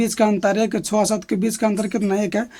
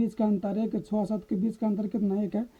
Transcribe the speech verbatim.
बीच का अंतर है कि छः सात के बीच का अंतर कितना एक है।